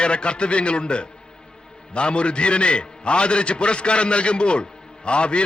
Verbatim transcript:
ഏറെ കർത്തവ്യങ്ങളുണ്ട്. നാം ഒരു ധീരനെ ആദരിച്ച് പുരസ്കാരം നൽകുമ്പോൾ ആ വീര